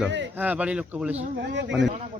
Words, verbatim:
হ্যাঁ বাড়ির লোককে বলেছি। মানে